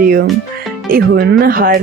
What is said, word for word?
Die Hunde har